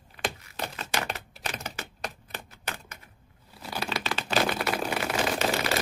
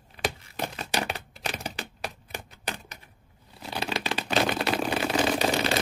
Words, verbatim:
(no speech)